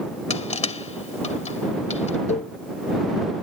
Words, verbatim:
(no speech)